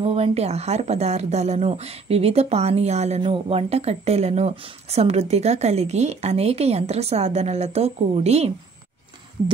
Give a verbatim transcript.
వంటి ఆహార పదార్థాలను, వివిధ పానీయాలను, వంట కట్టెలను సమృద్ధిగా కలిగి అనేక యంత్ర సాధనలతో కూడి